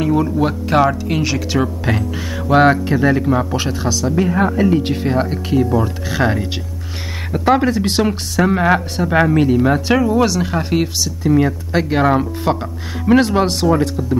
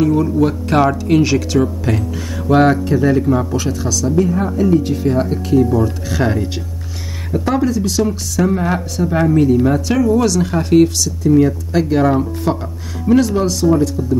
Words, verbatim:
وكارد انجكتور بين، وكذلك مع بوشات خاصة بها اللي يجي فيها كيبورد خارجي. الطابلة بسمك سبعة ملم ووزن خفيف ستمائة جرام فقط. بالنسبة للصور اللي تقدمها